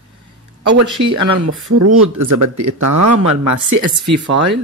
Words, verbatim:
أول شيء أنا المفروض إذا بدي أتعامل مع سي إس في فايل